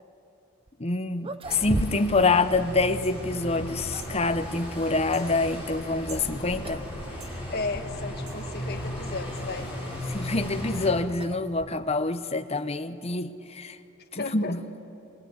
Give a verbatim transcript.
Hum, cinco temporadas, dez episódios cada temporada, então vamos a cinquenta? É, são tipo uns cinquenta episódios, vai. cinquenta episódios, eu não vou acabar hoje, certamente.